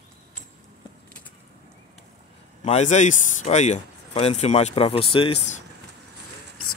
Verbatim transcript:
Mas é isso. Aí, ó. Fazendo filmagem pra vocês.